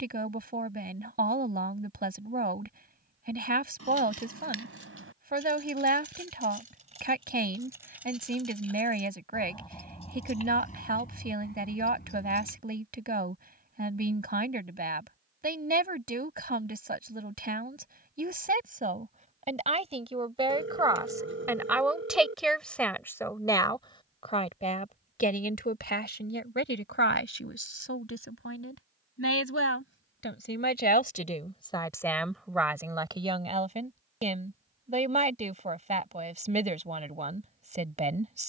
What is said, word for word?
to go before Ben all along the pleasant road, and half spoiled his fun; for though he laughed and talked, cut canes, and seemed as merry as a grig, he could not help feeling that he ought to have asked leave to go, and been kinder to Bab. "They never do come to such little towns; you said so, and I think you were very cross, and I won't take care of Sanch so, now," cried Bab, getting into a passion, yet ready to cry, she was so disappointed. "May as well; don't see much else to do," sighed Sam, rising like a young elephant. "Though you might do for a fat boy if Smithers wanted one," said Ben,